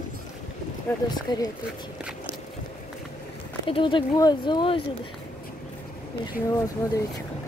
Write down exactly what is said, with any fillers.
Надо скорее отойти. Это вот так бывает залазит. Конечно, вот смотрите как.